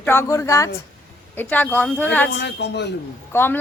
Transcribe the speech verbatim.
টগর গাছ, এটা গন্ধরাজ, কমলা লেবু, কমলা